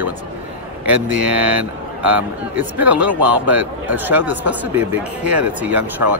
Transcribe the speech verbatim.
ones. And then um, it's been a little while, but a show that's supposed to be a big hit, it's a young Charlotte